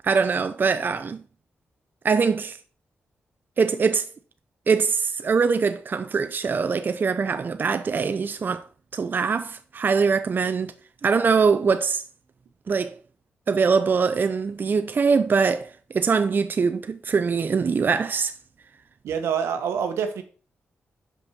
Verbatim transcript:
I don't know, but um, I think it's it's it's a really good comfort show. Like if you're ever having a bad day and you just want to laugh, highly recommend. I don't know what's like available in the U K, but it's on YouTube for me in the U S. Yeah, no, I, I, I would definitely